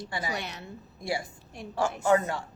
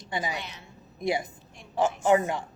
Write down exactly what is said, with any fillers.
an plan. Yes. In place. Or, or not.